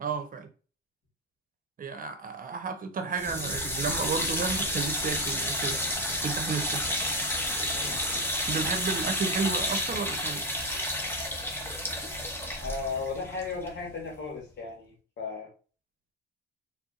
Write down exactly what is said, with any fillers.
آه فعلًا. هي أ أ أكتر حاجة لمّا برضه فاهم بتخلّيك تاكل أو كده، تفتح نِفْسك. أنت بتحب الأكل الحلو أكتر والّا الحادق؟ آه، وده حاجة وده حاجة تانية خالص يعني، ف